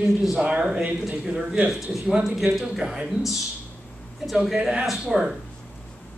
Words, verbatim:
you desire a particular gift. If you want the gift of guidance, it's okay to ask for it.